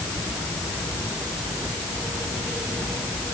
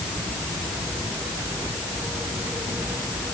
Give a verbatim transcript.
(no speech)